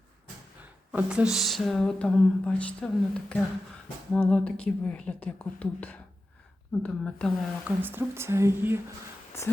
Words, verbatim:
Оце ж отам, бачите, воно таке мало такий вигляд, як отут. Ну, там металева конструкція, і це